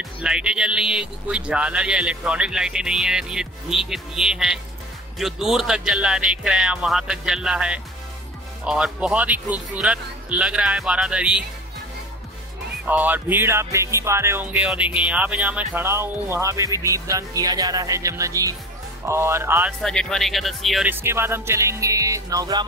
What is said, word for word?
लाइटें जल रही हैं, कोई झालर या इलेक्ट्रॉनिक लाइटें नहीं है, ये घी के दिए हैं जो दूर तक जल रहा है, देख रहे हैं आप वहाँ तक जल रहा है और बहुत ही खूबसूरत लग रहा है बारादरी। और भीड़ आप देख ही पा रहे होंगे। और देखिए यहाँ पे जहाँ मैं खड़ा हूँ वहाँ पे भी दीपदान किया जा रहा है जमुना जी। और आज था जेठवन एकादशी और इसके बाद हम चलेंगे नवग्राम